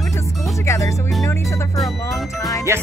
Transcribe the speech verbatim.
went to school together, so we've known each other for a long time. Yes.